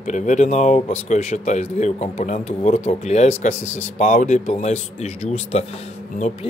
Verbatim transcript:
Privirinau, paskui šitais dviejų komponentų virto klijais, kas įsispaudė, pilnai išdžiūsta, nuplė.